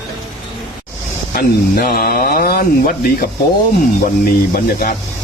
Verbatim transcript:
อันนานวัดดีกับผมวันนี้บรรยากาศ